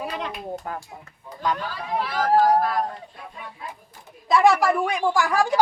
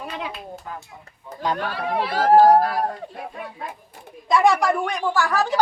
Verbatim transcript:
Mama, dah dapat duit pun faham je.